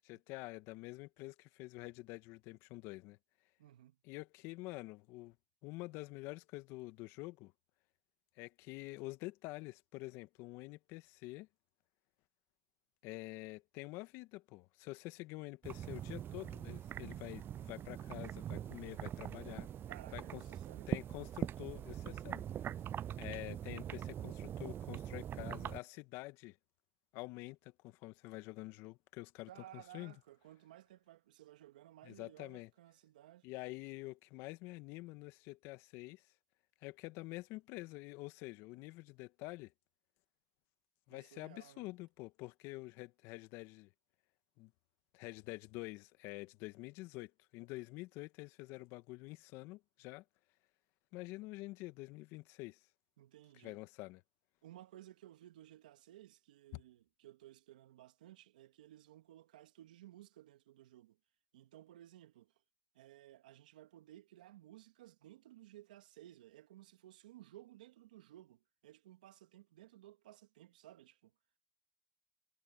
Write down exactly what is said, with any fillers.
G T A é da mesma empresa que fez o Red Dead Redemption dois, né? Uhum. E aqui, mano, o, uma das melhores coisas do, do jogo é que os detalhes, por exemplo, um N P C é, tem uma vida, pô. Se você seguir um N P C o dia todo, ele, ele vai, vai pra casa, vai comer, vai trabalhar, vai constru... tem construtor, isso é certo. É, tem N P C construtor, constrói casa. A cidade aumenta conforme você vai jogando o jogo, porque os caras estão construindo. Quanto mais tempo vai, você vai jogando, mais Exatamente. Fica na cidade. E aí o que mais me anima nesse G T A seis é o que é da mesma empresa. Ou seja, o nível de detalhe vai ser absurdo, pô, porque o Red Dead, Red Dead dois é de dois mil e dezoito. Em dois mil e dezoito eles fizeram o bagulho insano já. Imagina hoje em dia, dois mil e vinte e seis. Entendi. Que vai lançar, né? Uma coisa que eu vi do G T A seis, que, que eu tô esperando bastante, é que eles vão colocar estúdio de música dentro do jogo. Então, por exemplo, é, a gente vai poder criar músicas dentro do G T A seis, velho. É como se fosse um jogo dentro do jogo. É tipo um passatempo dentro do outro passatempo, sabe? Tipo,